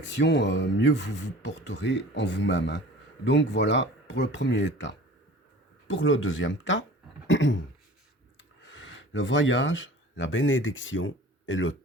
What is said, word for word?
euh, mieux vous vous porterez en vous-même. Hein. Donc voilà pour le premier tas. Pour le deuxième tas, le voyage, la bénédiction et le